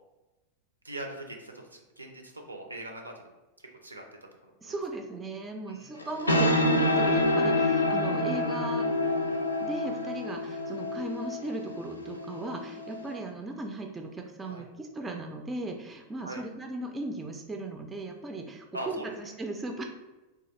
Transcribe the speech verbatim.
リアルと現実と現実とこう映画の中で結構違ってたところ。そうですね。もうスーパーマーケットに行った時とかに、あの映画でふたりがその買い物してるところとかは、やっぱりあの中に入ってるお客さんもエはい。キストラなので、まあ、それはい。なりの演技をしてるので、やっぱりこうああ、そうですね。混雑してるスーパー